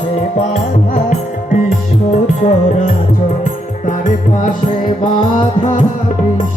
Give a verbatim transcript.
পাশে বাধা বিশ্ব চরাচর, তার পাশে বাধা বিশ্ব